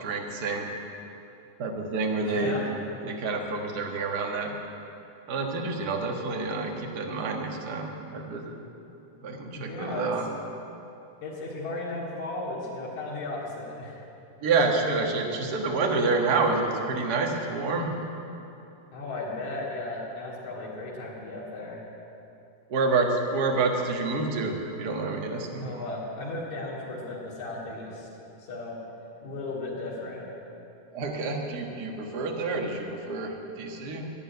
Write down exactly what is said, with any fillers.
drink, sing type of thing where they they kind of focused everything around that. Oh, that's interesting. I'll definitely uh, keep that in mind next time I visit. If I can check that Yeah, out. it's it's if you've already known fall, it's, you know, kind of the opposite. Yeah, it should actually. She said the weather there now is it's pretty nice. It's warm. Oh, I bet. Yeah, now it's probably a great time to be up there. Whereabouts? Whereabouts did you move to? If you don't mind me asking. Oh, uh, I moved down towards like the southeast, so a little bit different. Okay. Do you do you prefer it there, or did you prefer D C?